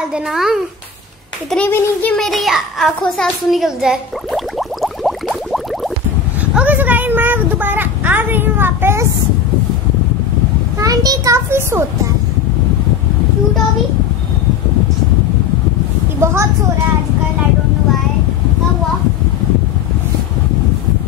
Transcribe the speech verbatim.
डाल देना, इतनी भी नहीं कि मेरी आंखों से आंसू निकल जाए। ओके सो गाइस, मैं दोबारा आ गई हूँ वापस। आंटी काफी सोता है, क्यूट अभी बहुत सो रहा है आजकल, आई डोंट नो व्हाई। क्या हुआ?